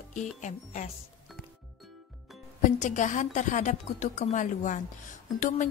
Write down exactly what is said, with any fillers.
I M S. Pencegahan terhadap kutu kemaluan. Untuk